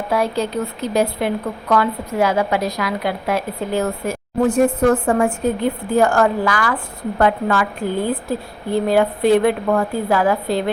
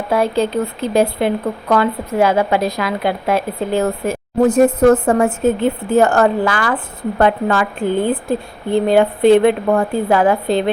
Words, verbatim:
जाता है क्योंकि उसकी बेस्ट फ्रेंड को कौन सबसे ज़्यादा परेशान करता है, इसलिए उसे मुझे सोच समझ के गिफ्ट दिया। और लास्ट बट नॉट लीस्ट, ये मेरा फेवरेट, बहुत ही ज़्यादा फेवरेट